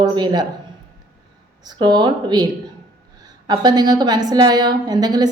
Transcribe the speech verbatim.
Scroll wheeler, scroll wheel. അപ്പം നിങ്ങൾക്ക് മനസ്സിലായോ? എന്തെങ്കിലും